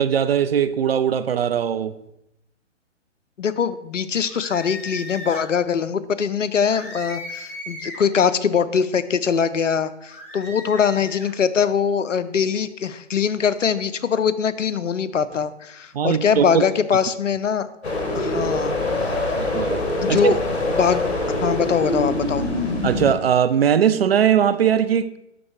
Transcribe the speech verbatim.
ज़्यादा ऐसे कूड़ा-वूड़ा पड़ा रहा हो। देखो, बीचेस तो सारे ही क्लीन है, बागा कलंगुट, पर इनमें क्या है, अ, कोई कांच की बोतल फेंक के चला गया तो वो थोड़ा अनहाइजीनिक रहता है। वो डेली क्लीन करते हैं बीच को, पर वो इतना क्लीन हो नहीं पाता। हाँ, और क्या है, लोगों बागा के पास में ना। हाँ। जो अच्छा। बाग। हाँ, बताओ बताओ, आप बताओ। अच्छा, अ, मैंने सुना है वहाँ पे यार ये